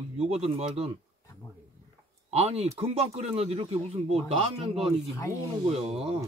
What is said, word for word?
요거든 말든. 아니 금방 끓였는데 이렇게 무슨 뭐 라면도 아니지 뭐 하는 거야.